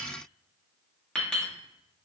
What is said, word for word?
(no speech)